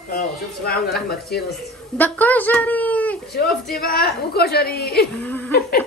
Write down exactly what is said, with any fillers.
اه شفت بقى عامله لحمه كتير بس ده كشري. شفتي بقى وكشري